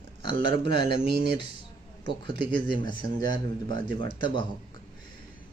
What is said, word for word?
আল্লাহ রাব্বুল আলামিনের পক্ষ থেকে যে মেসেঞ্জার বা যে বার্তাবাহক